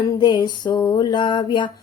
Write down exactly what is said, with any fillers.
કાંદે સોલાવ્યા